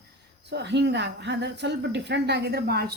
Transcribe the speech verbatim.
so ಹಿಂಗಾಗಿ ಅದು ಸ್ವಲ್ಪ ಡಿಫ್ರೆಂಟ್ ಆಗಿದ್ರೆ ಭಾಳ